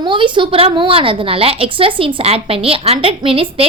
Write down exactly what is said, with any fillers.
movie சூப்பரா move ஆனதுனால extra scenes add பண்ணி ஹண்ட்ரட் மினிட்ஸ்